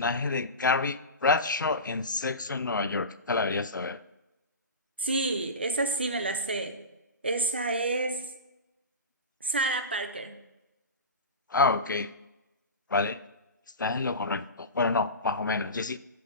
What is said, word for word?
personaje de Carrie Bradshaw en Sexo en Nueva York. Esta la deberías saber. Sí, esa sí me la sé. Esa es Sarah Parker. Ah, ok. Vale, estás en lo correcto. Bueno, no, más o menos. Jessie,